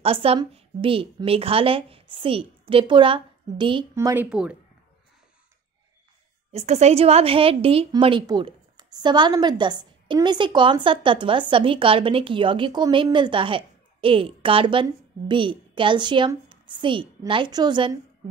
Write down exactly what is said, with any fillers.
Assam, B Meghalaya, सी Tripura, D Manipur. इसका सही जवाब है डी मणिपुर। सवाल नंबर दस, इनमें से कौन सा तत्व सभी कार्बनिक यौगिकों में मिलता है? ए कार्बन, बी कैल्शियम, सी नाइट्रोजन,